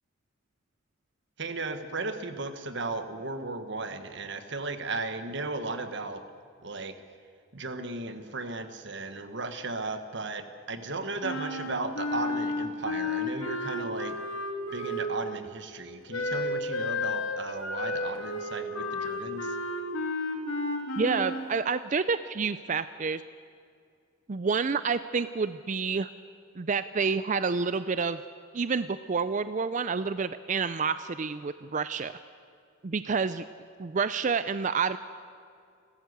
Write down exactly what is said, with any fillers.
Hey, you know, I've read a few books about World War One, and I feel like I know a lot about like Germany and France and Russia, but I don't know that much about the Ottoman Empire. I know you're kind of like big into Ottoman history. Can you tell me what you know about uh, why the Ottomans sided with the Germans? Yeah, I, I, there's a few factors. One, I think, would be that they had a little bit of, even before World War One, a little bit of animosity with Russia because Russia and the Ottoman